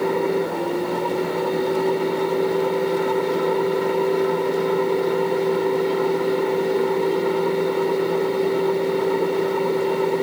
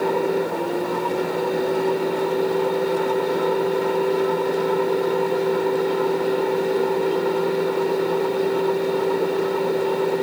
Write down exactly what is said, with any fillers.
(no speech)